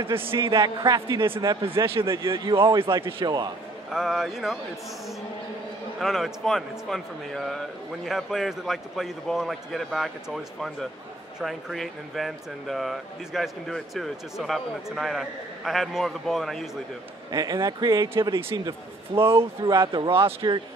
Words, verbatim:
To see that craftiness and that possession that you, you always like to show off? Uh, you know, it's, I don't know, it's fun. It's fun for me. Uh, when you have players that like to play you the ball and like to get it back, it's always fun to try and create and invent, and uh, these guys can do it too. It just so happened that tonight I, I had more of the ball than I usually do. And, and that creativity seemed to flow throughout the roster.